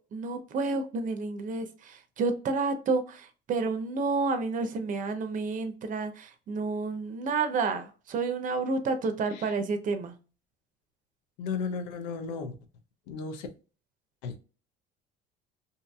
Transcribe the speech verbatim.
No puedo con el inglés. Yo trato, pero no, a mí no se me da, no me entra, no, nada. Soy una bruta total para ese tema. No, no, no, no, no, no. No sé.